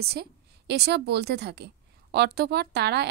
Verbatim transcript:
এসব বলতে থাকে। অতঃপর তারা